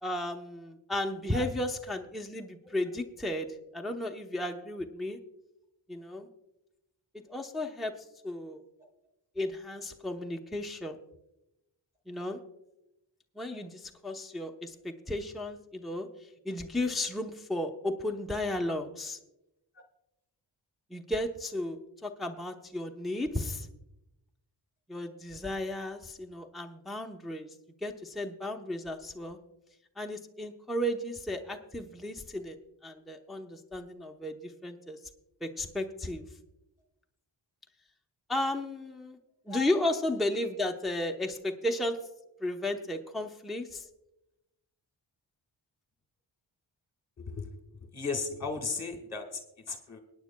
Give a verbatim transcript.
Um, and behaviors can easily be predicted. I don't know if you agree with me. You know, it also helps to enhance communication. You know, when you discuss your expectations, you know, it gives room for open dialogues. You get to talk about your needs, your desires, you know, and boundaries. You get to set boundaries as well. And it encourages uh, active listening and uh, understanding of a different uh, perspective. Um, do you also believe that uh, expectations prevent uh, conflicts? Yes, I would say that it's pre-